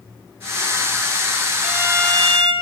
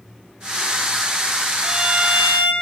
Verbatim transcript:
(no speech)